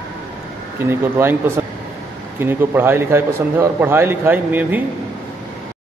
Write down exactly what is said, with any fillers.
किन्हीं को ड्राइंग पसंद, किन्हीं को पढ़ाई लिखाई पसंद है, और पढ़ाई लिखाई में भी